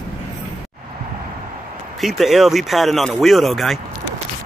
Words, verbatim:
Peep the L V pattern on the wheel though, guy.